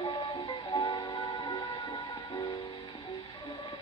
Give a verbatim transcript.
(no speech)